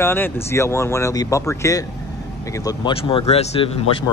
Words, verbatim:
on it. The Z L one one L E bumper kit, make it look much more aggressive and much more